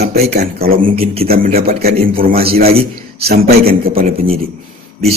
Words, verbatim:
sampaikan. Kalau mungkin kita mendapatkan informasi lagi, sampaikan kepada penyidik.